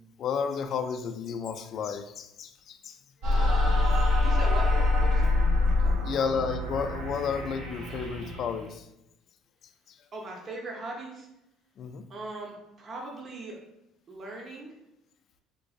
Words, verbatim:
What are the hobbies that you most like? Yeah, like what what are like your favorite hobbies? Oh, my favorite hobbies? Mm-hmm. Um, probably learning.